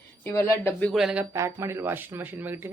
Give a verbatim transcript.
ಇವೆಲ್ಲ ಡಬ್ಬಿಗಳೆಲ್ಲ ಪ್ಯಾಕ್ ಮಾಡಿ washing machine ಮ್ಯಾಗ ಇಟ್ಟಿನಿ.